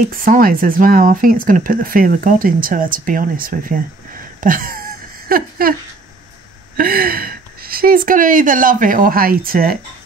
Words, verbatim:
Big size as well. I think it's going to put the fear of God into her, to be honest with you. But she's going to either love it or hate it.